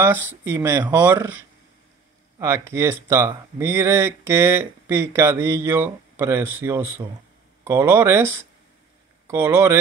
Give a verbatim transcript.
más y mejor. Aquí está. Mire qué picadillo precioso. Colores, colores.